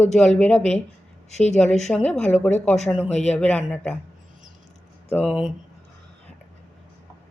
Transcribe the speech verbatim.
জল বেরাবে, সেই জলের সঙ্গে ভালো করে কষানো হয়ে যাবে রান্নাটা। তো